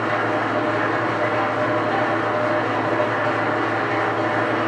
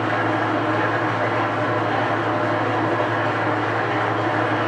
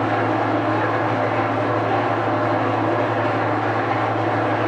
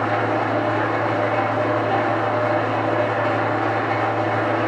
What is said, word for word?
(no speech)